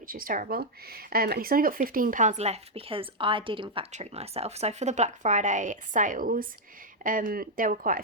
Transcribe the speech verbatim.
which is terrible. Um, and he's only got fifteen pounds left because I did in fact treat myself. So for the Black Friday sales, um, there were quite a